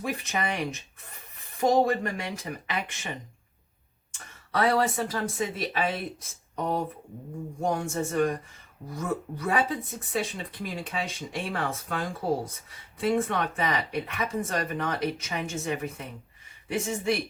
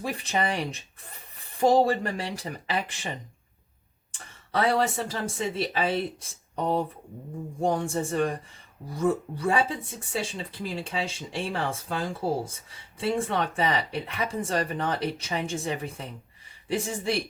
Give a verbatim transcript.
swift change, forward momentum, action. I always sometimes see the Eight of Wands as a r- rapid succession of communication, emails, phone calls, things like that. It happens overnight. It changes everything. This is the